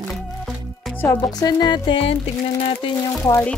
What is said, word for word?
So, buksan natin. Tignan natin yung quality.